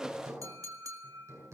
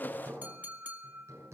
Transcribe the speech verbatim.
(no speech)